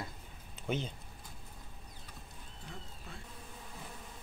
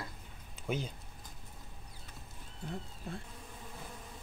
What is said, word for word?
Olha.